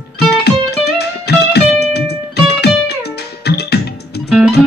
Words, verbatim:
(no speech)